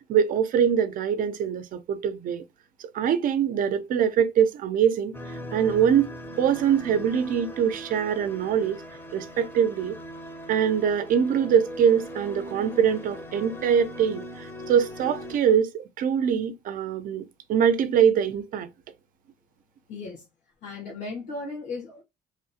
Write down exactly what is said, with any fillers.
by offering the guidance in the supportive way. So I think the ripple effect is amazing, and one person's ability to share a knowledge respectively and uh, improve the skills and the confidence of entire team. So soft skills truly um, multiply the impact. Yes, and mentoring is